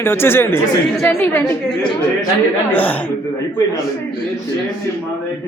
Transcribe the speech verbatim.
వచ్చేసేయండి.